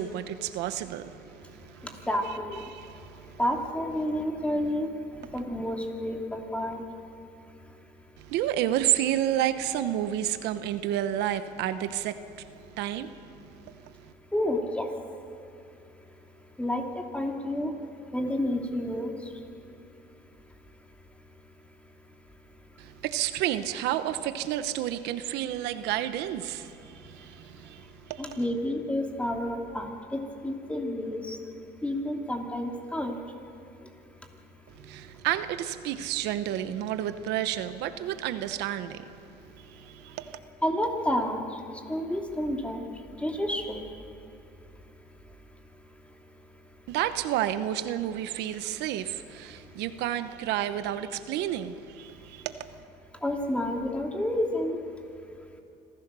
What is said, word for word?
but it's possible. Exactly. That's the healing journey, the most beautiful part. Do you ever feel like some movies come into your life at the exact time? Oh, yes. Like they find you when they need you most. It's strange how a fictional story can feel like guidance. Maybe there's power of art. It speaks in ways people sometimes can't. And it speaks gently, not with pressure, but with understanding. I love that. Stories don't judge, they just show. That's why emotional movie feels safe. You can't cry without explaining. Or smile without a reason.